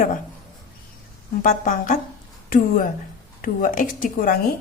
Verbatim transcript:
berapa? empat pangkat dua. dua X dikurangi